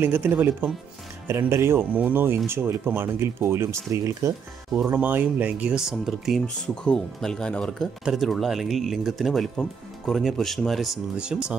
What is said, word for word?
ലിംഗത്തിൻ്റെ വലിപ്പം രണ്ടരയോ മൂന്നോ ഇഞ്ചോ വലിപ്പമാണെങ്കിൽ പോലും സ്ത്രീകൾക്ക് പൂർണ്ണമായും ലൈംഗിക സംതൃപ്തിയും സുഖവും നൽകാൻ അവർക്ക് അത്തരത്തിലുള്ള അല്ലെങ്കിൽ ലിംഗത്തിന് വലിപ്പം കുറഞ്ഞ പുരുഷന്മാരെ സംബന്ധിച്ചും